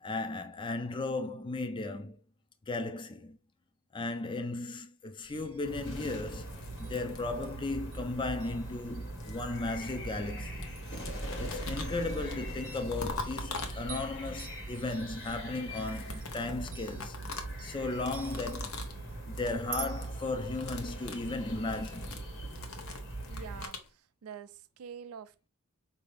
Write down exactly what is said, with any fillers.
A- Andromeda galaxy, and in f- a few billion years, they're probably combine into one massive galaxy. It's incredible to think about these enormous events happening on time scales so long that they're hard for humans to even imagine. Yeah, the scale of